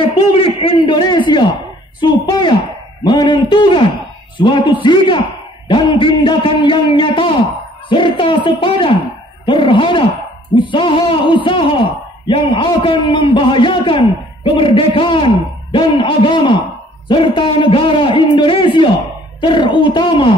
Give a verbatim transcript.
Republik Indonesia supaya menentukan suatu sikap dan tindakan yang nyata serta sepadan terhadap usaha-usaha yang akan membahayakan kemerdekaan dan agama serta negara Indonesia, terutama